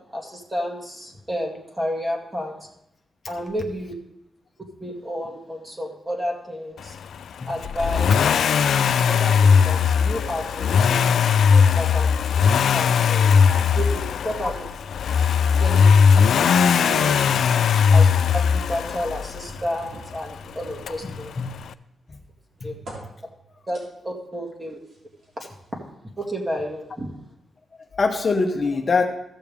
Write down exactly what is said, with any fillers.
assistant um, career path, and maybe put me on on some other things, advice other things that you have been that can that can maybe talk about benefit as having virtual assistants and all of those things. If that also okay with you. Okay by you. Absolutely. That